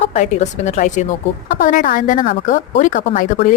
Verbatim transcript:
ഉറപ്പായിട്ട് ഈ റെസിപ്പി ഒന്ന് ട്രൈ ചെയ്ത് നോക്കൂ. അപ്പോൾ അതിനായിട്ട് ആദ്യം തന്നെ നമുക്ക് ഒരു കപ്പ് മൈദപ്പൊടി